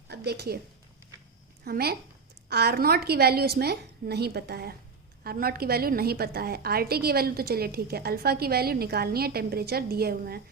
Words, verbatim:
अब देखिए हमें आर नॉट की वैल्यू इसमें नहीं पता है, आर नॉट की वैल्यू नहीं पता है, आर टी की वैल्यू तो चलिए ठीक है, अल्फ़ा की वैल्यू निकालनी है, टेम्परेचर दिए हुए हैं,